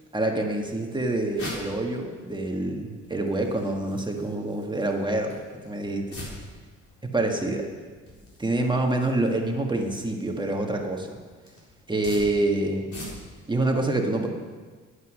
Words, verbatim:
A la que me hiciste de, del hoyo, del el hueco, no, no sé cómo, cómo el agujero que me dijiste. Es parecida. Tiene más o menos lo, el mismo principio, pero es otra cosa. Eh, y es una cosa que tú no